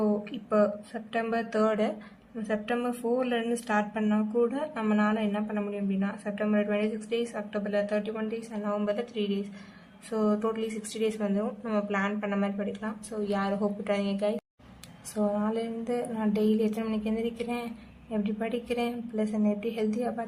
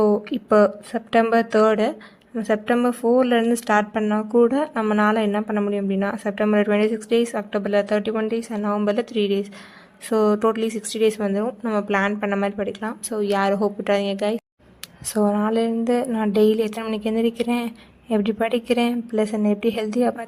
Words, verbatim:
So இப்போ September third September ஃபோர்லேருந்து start பண்ணால் கூட நம்மளால் என்ன பண்ண முடியும் அப்படின்னா செப்டம்பரில் டுவெண்ட்டி சிக்ஸ் டேஸ், அக்டோபரில் தேர்ட்டி ஒன் டேஸ் அண்ட் நவம்பரில் three days so totally sixty days வந்து நம்ம பிளான் பண்ண மாதிரி படிக்கலாம். ஸோ யாரும் ஹோப் விட்டுறாதீங்க கைஸ். ஸோ நாளையிலேருந்து நான் டெய்லி எத்தனை மணிக்கு எந்திரிக்கிறேன், எப்படி படிக்கிறேன், ப்ளஸ் என்னை எப்படி ஹெல்த்தியாக